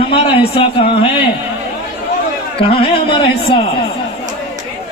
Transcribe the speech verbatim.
हमारा हिस्सा कहाँ है? कहाँ है हमारा हिस्सा?